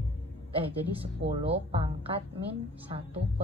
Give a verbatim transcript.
eh jadi sepuluh pangkat min satu